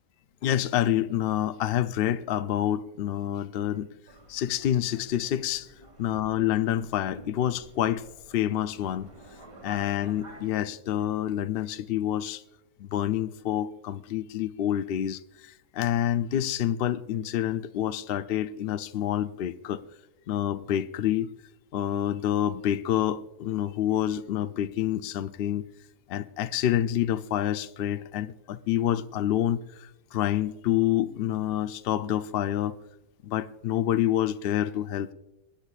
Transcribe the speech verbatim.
Yes, I re- no, I have read about no, the sixteen sixty-six no, London fire. It was quite famous one, and yes, the London city was burning for completely whole days. And this simple incident was started in a small baker, no, bakery. Uh, the baker no, who was no, baking something, and accidentally the fire spread, and uh, he was alone trying to uh, stop the fire, but nobody was there to help.